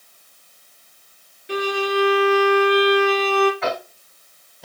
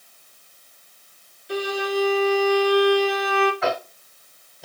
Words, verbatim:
(no speech)